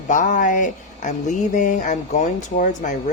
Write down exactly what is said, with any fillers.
bye, I'm leaving, I'm going towards my